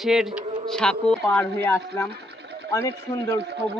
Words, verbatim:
সাঁকো পার হয়ে আসলাম। অনেক সুন্দর সবুজ